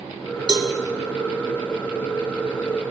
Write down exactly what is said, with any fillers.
(no speech)